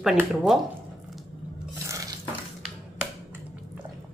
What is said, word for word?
பண்ணிக்குவோம்.